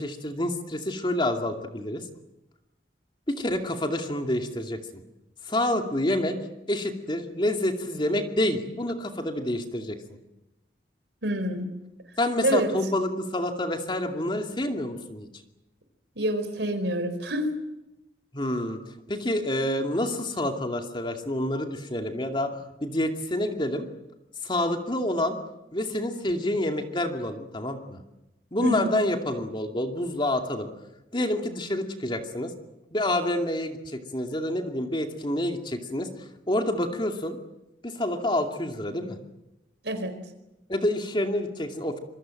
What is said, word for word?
Geçirdiğin stresi şöyle azaltabiliriz. Bir kere kafada şunu değiştireceksin. Sağlıklı yemek eşittir lezzetsiz yemek değil. Bunu kafada bir değiştireceksin. Hmm. Sen mesela Evet. ton balıklı salata vesaire bunları sevmiyor musun hiç? Yo, sevmiyorum. Hmm. Peki e, nasıl salatalar seversin onları düşünelim ya da bir diyetisyene gidelim. Sağlıklı olan ve senin seveceğin yemekler bulalım, tamam mı? Hı hı. Bunlardan yapalım bol bol buzluğa atalım. Diyelim ki dışarı çıkacaksınız. Bir A V M'ye gideceksiniz ya da ne bileyim bir etkinliğe gideceksiniz. Orada bakıyorsun bir salata altı yüz lira değil mi? Evet. Ya da iş yerine gideceksin.